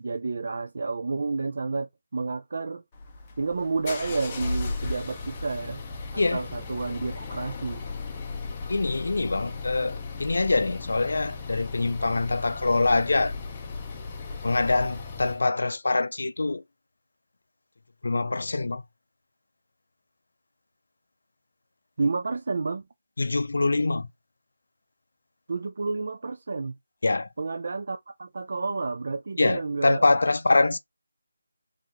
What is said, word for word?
jadi rahasia umum dan sangat mengakar sehingga membudaya di pejabat kita ya. Iya. Satuan birokrasi. Ini ini bang, uh, ini aja nih soalnya dari penyimpangan tata kelola aja pengadaan tanpa transparansi itu tujuh puluh lima persen bang. lima persen bang? tujuh puluh lima. tujuh puluh lima persen. Ya. Pengadaan tanpa tata kelola berarti ya, dia enggak tanpa transparansi.